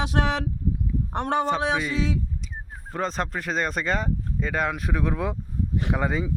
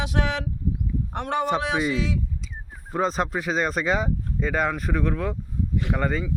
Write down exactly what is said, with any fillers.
আছেন? আমরাও ভালো আছি। পুরো ছাপড়ি সেজে গেছে গা। এটা এখন শুরু করব কালারিং।